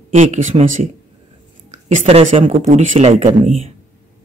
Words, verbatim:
एक इसमें से इस तरह से हमको पूरी सिलाई करनी है।